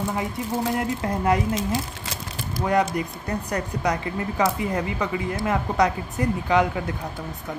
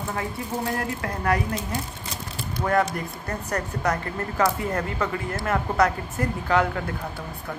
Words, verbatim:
मंगाई थी वो मैंने अभी पहनाई नहीं है, वो आप देख सकते हैं। इस टाइप से पैकेट में भी काफ़ी हैवी पकड़ी है, मैं आपको पैकेट से निकाल कर दिखाता हूँ इसका।